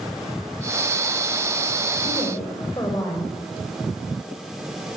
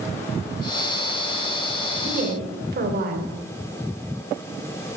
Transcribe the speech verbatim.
Hit for one.